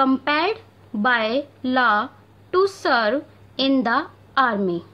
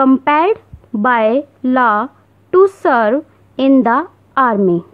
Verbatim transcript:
compelled by law to serve in the army.